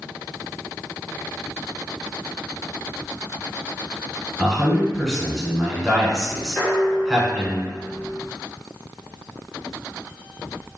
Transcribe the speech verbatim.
A hundred persons in my diocese have been